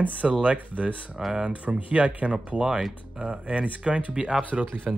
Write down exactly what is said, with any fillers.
Select this, and from here I can apply it, uh, and it's going to be absolutely fantastic.